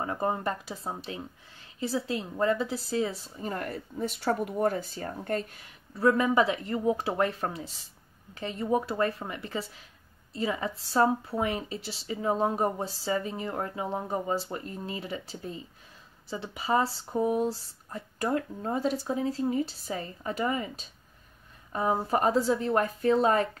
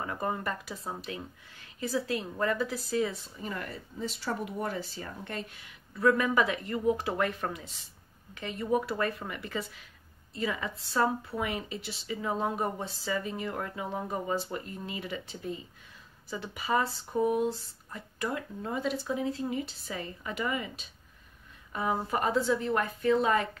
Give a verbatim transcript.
or going back to something. Here's the thing, whatever this is, you know, there's troubled waters here, okay? Remember that you walked away from this, okay? You walked away from it because, you know, at some point it just, it no longer was serving you, or it no longer was what you needed it to be. So the past calls, I don't know that it's got anything new to say. I don't. Um, for others of you, I feel like